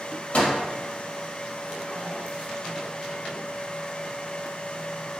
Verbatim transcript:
(no speech)